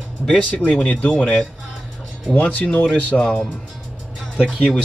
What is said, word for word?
basically when you're doing it, once you notice um, the key was